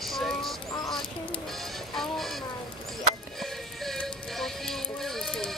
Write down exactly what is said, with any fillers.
Uh, uh, I won't mind the